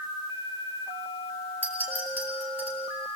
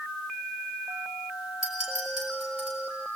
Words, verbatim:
(no speech)